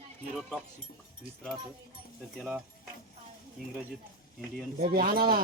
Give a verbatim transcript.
neurotoxic विष राहतं तर त्याला इंग्रजीत इंडियन